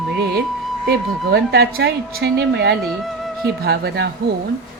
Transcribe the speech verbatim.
मिळेल ते भगवंताच्या इच्छेने मिळाले ही भावना होऊन